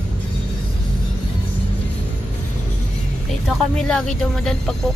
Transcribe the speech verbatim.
Dito kami lagi dumadaan pag